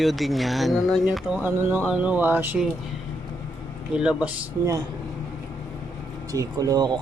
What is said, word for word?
din yan. Ano niya tong ano no ano washing. Ilabas niya. Chiko loko.